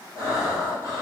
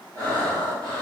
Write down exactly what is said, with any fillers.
(no speech)